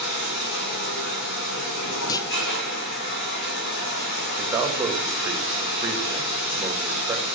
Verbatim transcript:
Without those defeats, the freedmen, most respected